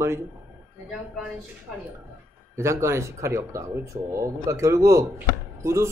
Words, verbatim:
말이죠? 대장간에 식칼이 없다. 대장간에 식칼이 없다. 그렇죠. 그러니까 결국 구두